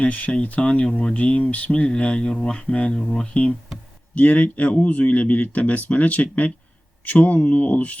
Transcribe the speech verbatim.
Eşşeytanirracim. Bismillahirrahmanirrahim diyerek euzu ile birlikte besmele çekmek çoğunluğu oluşturur.